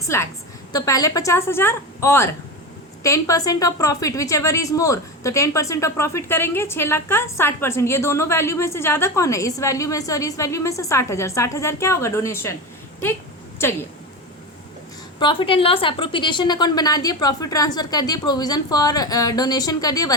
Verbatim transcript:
lakhs, तो पहले पचास हजार और ten percent of profit which ever is more, तो टेन परसेंट ऑफ प्रॉफिट करेंगे छः लाख का साठ परसेंट, ये दोनों वैल्यू में से ज़्यादा कौन है, इस वैल्यू में से और इस वैल्यू में से साठ हजार, साठ हजार क्या होगा डोनेशन। ठीक, चलिए profit and loss appropriation account बना दिए, प्रॉफिट ट्रांसफर कर दिए, प्रोविजन फॉर डोनेशन कर दिए,